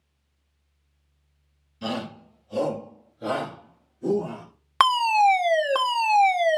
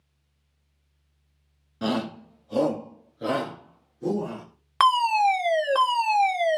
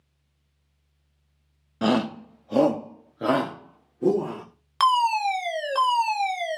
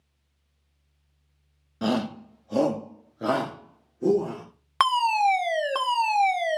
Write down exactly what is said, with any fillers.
(no speech)